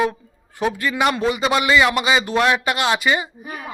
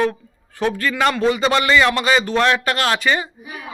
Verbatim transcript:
সবজির নাম বলতে পারলেই আমাকে দু হাজার টাকা আছে।